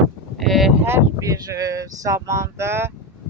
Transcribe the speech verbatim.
e, hər bir e, zamanda